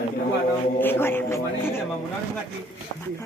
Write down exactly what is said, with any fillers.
Igual.